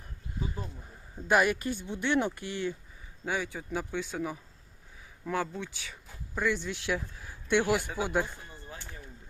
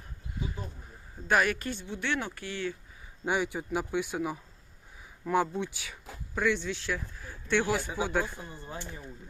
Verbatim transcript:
Да, якийсь будинок і навіть от написано, мабуть, прізвище ти господар.